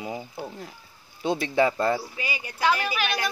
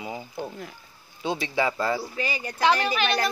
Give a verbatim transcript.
mo. Oo nga. Tubig dapat. Tubig. At saka hindi malamig.